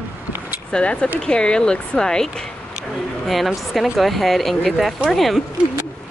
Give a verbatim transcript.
So that's what the carrier looks like. And I'm just gonna go ahead and get that for him.